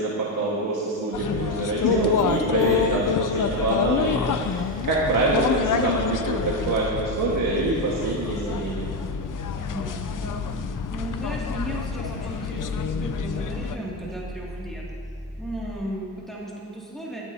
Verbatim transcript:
запортал просто судьи. Как правило, контактуальные условия и последние изменения. Когда трех лет. Ну, потому что вот условия